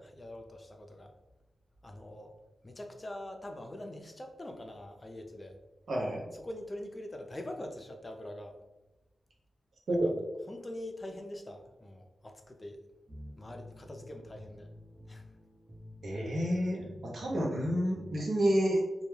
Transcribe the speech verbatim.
やろうとしたことが、あのめちゃくちゃ多分油熱しちゃったのかな アイエイチ で、はい、そこに鶏肉入れたら大爆発しちゃって油がなんか本当に大変でした。もう熱くて周りで片付けも大変でええー、まあ、多分別に